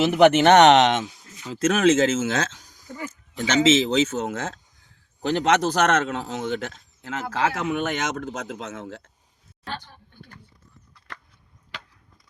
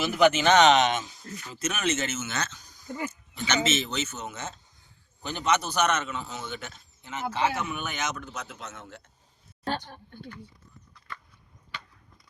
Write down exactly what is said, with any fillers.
வந்து பார்த்தீங்கன்னா திருநெல்வேலிக்கு அறிவுங்க, என் தம்பி ஒய்ஃபு. அவங்க கொஞ்சம் பார்த்து உஷாராக இருக்கணும் அவங்கக்கிட்ட, ஏன்னா காக்கா முன்னெல்லாம் ஏகப்பட்டது பார்த்துருப்பாங்க அவங்க.